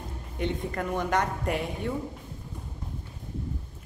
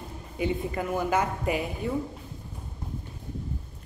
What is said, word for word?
Ele fica no andar térreo.